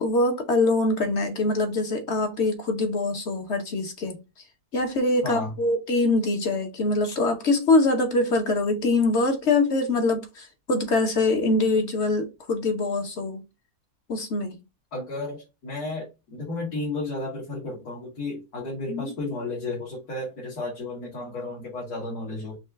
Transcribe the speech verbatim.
Work alone करना है कि मतलब जैसे आप ही खुद ही बॉस हो हर चीज के, या फिर एक हाँ। आपको टीम दी जाए कि मतलब, तो आप किसको ज्यादा प्रेफर करोगे, टीम वर्क या फिर मतलब खुद का ऐसे इंडिविजुअल खुद ही बॉस हो उसमें? अगर मैं देखो मैं टीम वर्क ज्यादा प्रेफर करता हूँ, क्योंकि अगर मेरे पास कोई नॉलेज है, हो सकता है मेरे साथ जो बंदे काम कर रहे हैं उनके पास ज्यादा नॉलेज हो।